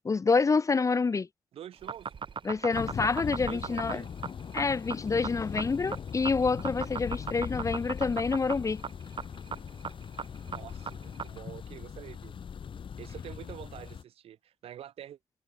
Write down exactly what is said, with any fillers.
Os dois vão ser no Morumbi. Dois shows? Vai ser no sábado, dia vinte e nove. É, vinte e dois de novembro. E o outro vai ser dia vinte e três de novembro, também no Morumbi. Nossa, muito bom. Eu queria, gostaria de ver. Esse eu tenho muita vontade de assistir. Na Inglaterra